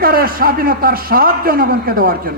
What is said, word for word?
স্বাধীনতার স্বাদ জনগণকে দেওয়ার জন্য।